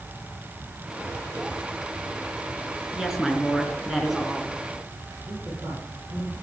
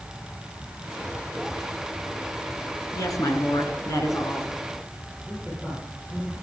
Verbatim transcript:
Yes, my lord, that is all.